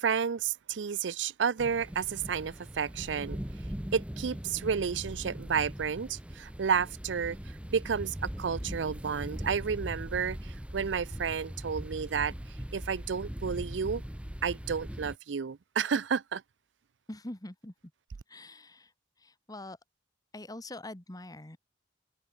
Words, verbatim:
friends tease each other as a sign of affection. It keeps relationship vibrant. Laughter becomes a cultural bond. I remember when my friend told me that if I don't bully you, I don't love you. Well, I also admire